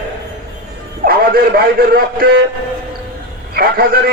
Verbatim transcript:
আমাদের ভাইদের রক্তে হাটহাজারী